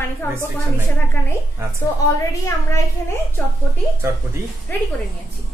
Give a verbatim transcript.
পানি খাওয়ার কোনো নিষেধাজ্ঞা নেই। তো অলরেডি আমরা এখানে চটপটি চটপটি রেডি করে নিয়েছি।